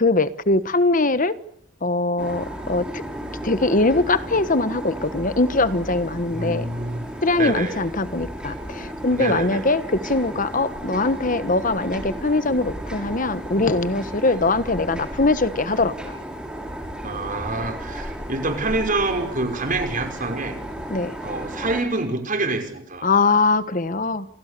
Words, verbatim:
그, 매, 그 판매를 어, 어, 특, 되게 일부 카페에서만 하고 있거든요. 인기가 굉장히 많은데 음, 수량이 네네. 많지 않다 보니까. 근데 네네네. 만약에 그 친구가 어 너한테 너가 만약에 편의점을 오픈하면 우리 음료수를 너한테 내가 납품해 줄게 하더라고요. 아, 일단 편의점 그 가맹 계약상에 네. 어, 사입은 못하게 돼 있습니다. 아, 그래요?